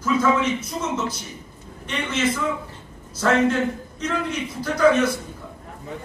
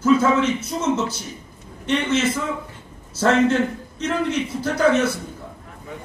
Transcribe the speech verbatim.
불타버린 죽음 법칙에 의해서 사용된 이런 일이 쿠데타 아니었습니까?